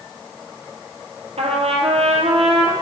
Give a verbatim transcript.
(no speech)